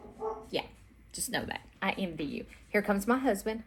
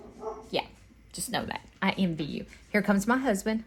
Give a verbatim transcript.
Yeah, just know that. I envy you. Here comes my husband.